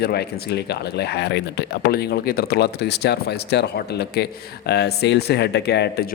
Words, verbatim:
വാക്കൻസികളിലേക്ക് ആളുകളെ ഹയർ ചെയ്യുന്നുണ്ട്. അപ്പോൾ നിങ്ങൾക്ക് ഇത്തരത്തിലുള്ള three star five star ഹോട്ടലിലൊക്കെ sales ഹെഡൊക്കെ ആയിട്ട്